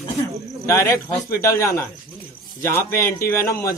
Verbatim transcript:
direct hospital जाना है, जहाँ पे एंटीवेनम